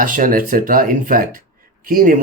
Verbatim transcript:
passion, et cetera. In fact, keen